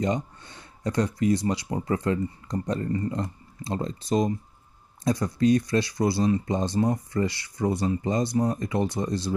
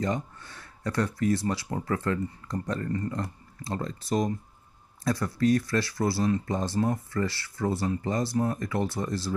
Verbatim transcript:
Yeah, F F P is much more preferred compared. Uh, all right, so F F P, fresh frozen plasma, fresh frozen plasma. It also is